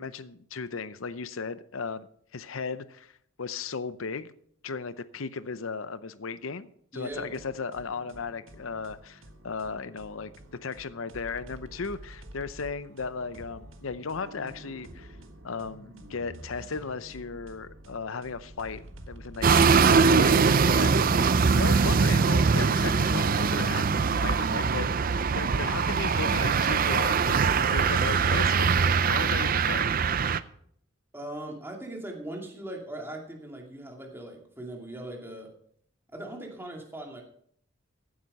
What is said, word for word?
mention two things. Like you said, uh, his head was so big during like the peak of his uh, of his weight gain. So yeah. that's, I guess that's a, an automatic, uh, uh, you know, like detection right there. And number two, they're saying that like, um, yeah, you don't have to actually um, get tested unless you're uh, having a fight within like. Um, I think it's like once you like are active and like you have like a like for example you have like a I don't think Conor's fought in like